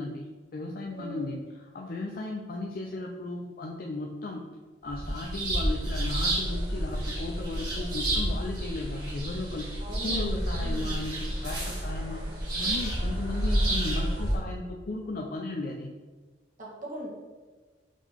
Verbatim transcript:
అండి. వ్యవసాయం పనుంది. ఆ వ్యవసాయం పని చేసేటప్పుడు అంటే మొత్తం ఆ స్టార్టింగ్ వాళ్ళిట్లా నాటు నుంచి లాస్ట్ కోత వరకు మొత్తం వాళ్ళే చేయలేరు కదా! ఎవరో ఒకళ్ళు కూలి ఒక సాయమా, లేకపోతే ట్రాక్టర్ సాయమా, ఇవన్నీ కొంతమంది ఈ మనుషుల సహాయంతో కూడుకున్న పనే అండి అది. తప్పకుండా.